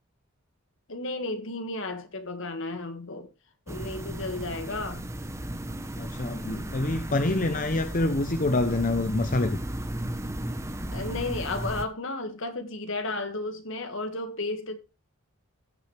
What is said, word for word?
नहीं नहीं, धीमी आंच पे पकाना है हमको, नहीं तो जल जाएगा। अच्छा, अभी पनीर लेना है या फिर उसी को डाल देना है वो मसाले को? नहीं नहीं, अब आप ना हल्का सा जीरा डाल दो उसमें, और जो पेस्ट